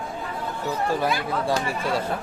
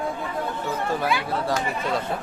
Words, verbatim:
সত্তর ভাঙে কিন্তু দাম দিচ্ছে দর্শক।